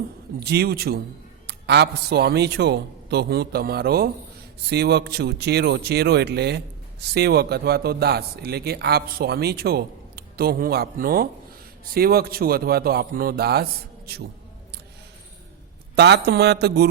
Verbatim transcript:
જીવ છું, આપ સ્વામી છો તો હું તમારો સેવક છું। ચેરો, ચેરો એટલે સેવક અથવા તો દાસ, એટલે કે આપ સ્વામી છો તો હું આપનો સેવક છું અથવા તો આપનો દાસ છું। તાતમાત ગુરુ